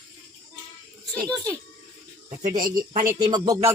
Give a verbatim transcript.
Sige. Kasi di palitin magbugnaw